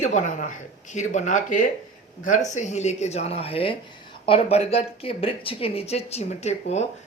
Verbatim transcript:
खीर बनाना है, खीर बना के घर से ही लेके जाना है और बरगद के वृक्ष के नीचे चिमटे को